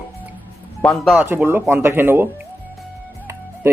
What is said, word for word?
পান্তা আছে বললো, পান্তা খেয়ে নেবো।